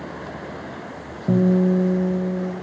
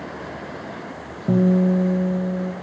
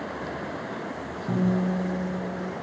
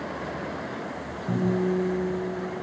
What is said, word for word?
(no speech)